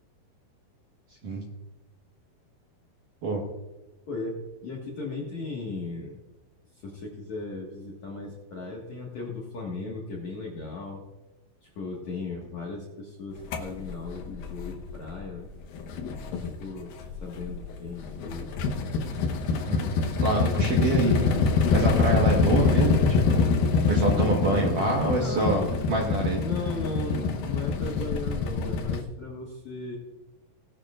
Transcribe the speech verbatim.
Sim. Pô, Pô, e, e aqui também tem, se você quiser visitar mais praia, tem Aterro do Flamengo, que é bem legal. Tipo, tem várias pessoas que fazem aula de vôlei de praia. Eu fico sabendo que tem isso. lá eu cheguei aí, mas a praia lá é boa mesmo, tipo, o pessoal toma banho lá ou é só mais na areia? Não, não, não é pra banhar, não. É mais pra você.